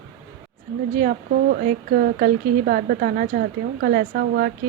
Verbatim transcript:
संगत जी, आपको एक कल की ही बात बताना चाहती हूँ। कल ऐसा हुआ कि